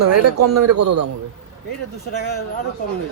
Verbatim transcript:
এটা কম দাম, এটা কত দাম হবে? এটা দুশো টাকা আরো কম হবে।